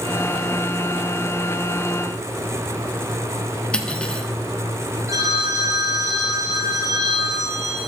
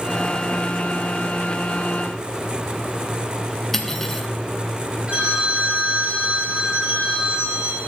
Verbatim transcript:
(no speech)